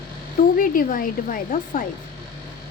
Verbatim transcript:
two we divide by the five.